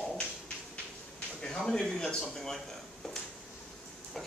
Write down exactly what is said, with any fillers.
Okay, how many of you had something like that?